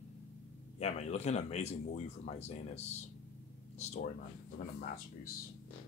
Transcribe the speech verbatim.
Yeah, man, you're looking at an amazing movie for Mike Zanus story, man. Looking at a masterpiece.